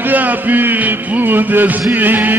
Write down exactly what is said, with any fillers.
Αγάπη που δεν ζει